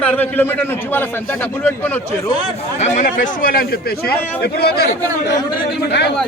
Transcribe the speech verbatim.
అరవై కిలోమీటర్ నుంచి వాళ్ళ సంతా డబ్బులు పెట్టుకొని వచ్చారు మన ఫెస్టివల్ అని చెప్పేసి ఎప్పుడు పోతారు.